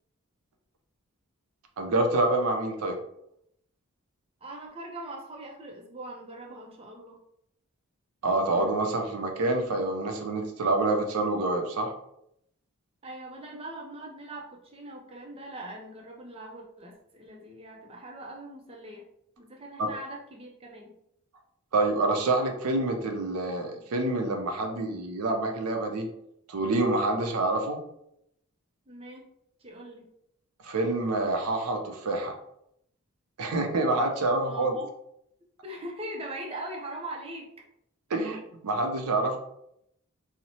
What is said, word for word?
هتجرب تلعبها مع مين طيب؟ انا خارجه مع اصحابي اخر الاسبوع، نجربها ان شاء الله. اه، تقعدوا مثلا في مكان فيبقى مناسب ان انتوا تلعبوا لعبة سؤال وجواب، صح؟ ايوه، بدل بقى ما بنقعد نلعب كوتشينه والكلام ده، لا نجربوا نلعبوا الاسئله دي، هتبقى حلوه قوي ومسليه، بالذات ان احنا عدد كبير كمان. طيب ارشح لك فيلم ال- فيلم لما حد يلعب معاك اللعبة دي تقوليه ومحدش هيعرفه. ماشي، قولي. فيلم حاحة وتفاحة. محدش يعرفه ما خالص. هو ده بعيد قوي، حرام عليك. محدش يعرفه.